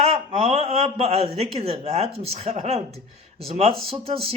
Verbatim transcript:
اه اه اه زي كذا بعد مسخر على ودي زعما الصوت